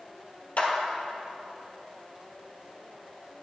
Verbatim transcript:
(no speech)